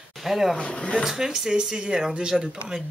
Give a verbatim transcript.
Alors, le truc, c'est essayer, alors déjà, de ne pas en mettre